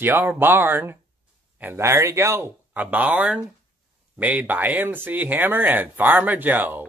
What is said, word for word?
your barn. And there you go, a barn made by M C Hammer and Farmer Joe.